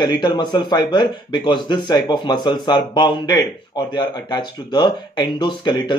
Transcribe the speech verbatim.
skeletal muscle fiber because this type of muscles are bounded or they are attached to the endoskeletal